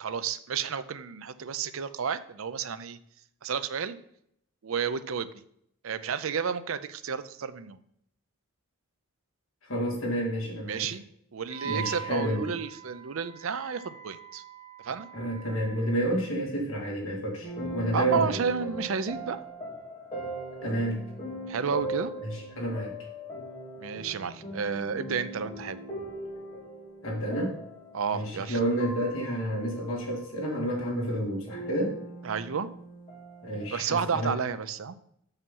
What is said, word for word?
خلاص ماشي، احنا ممكن نحط بس كده القواعد، اللي هو مثلا ايه، اسالك سؤال و- وتجاوبني. آه، مش عارف الاجابه، ممكن اديك اختيارات تختار منهم. خلاص تمام ماشي انا معاك. ماشي، واللي ماشي يكسب او يقول حاول. الف- اللي يقول البتاع ياخد بوينت. اتفقنا؟ آه تمام، واللي ما يقولش ليه صفر عادي ما ياخدش، ولا اه، تمام ما ولا مش هي- ايه؟ مش هيزيد بقى. تمام. حلو قوي كده. ماشي انا معاك. ماشي يا معلم، آه ابدا انت لو انت حابب. ابدا انا. اه ماشي، يلا. احنا قلنا دلوقتي هنسال بعض شويه اسئله معلومات عامه في العلوم، صح كده؟ ماشي، بس واحده واحده هسالك. عليا بس، ها.